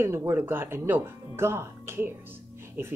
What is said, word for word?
in the Word of God and know God cares.